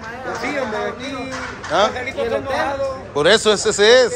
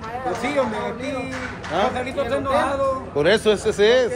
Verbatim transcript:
Sí, hombre, aquí. ¿Ah? Por eso ese es.